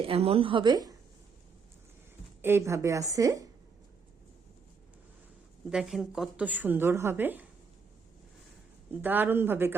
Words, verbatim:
এমন হবে, এইভাবে আছে, দেখেন কত সুন্দর হবে, দারুণ ভাবে